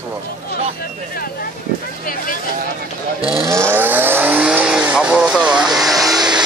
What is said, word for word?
Apo, ça va.